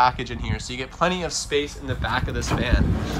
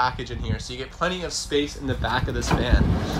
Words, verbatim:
package in here, so you get plenty of space in the back of this van.